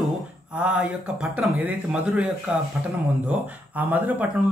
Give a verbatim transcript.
ఆ యొక్క పట్టణం ఏదైతే మధుర యొక్క పట్టణం ఉందో ఆ మధుర పట్టణంలో